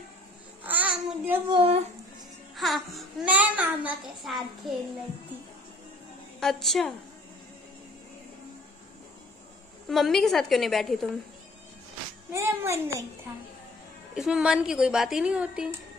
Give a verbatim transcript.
हाँ मुझे वो हाँ मैं मामा के साथ खेल रही थी। अच्छा, मम्मी के साथ क्यों नहीं बैठी तुम? मेरा मन नहीं था। इसमें मन की कोई बात ही नहीं होती।